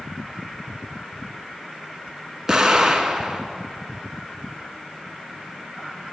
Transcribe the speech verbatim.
(no speech)